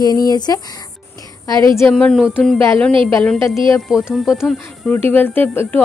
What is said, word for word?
দিয়ে নিয়েছে। আর এই যে আমার নতুন বেলন, এই বেলনটা দিয়ে প্রথম প্রথম রুটি বেলতে একটু